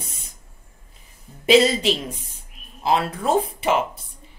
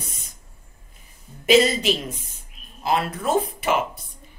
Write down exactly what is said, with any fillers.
buildings, on rooftops,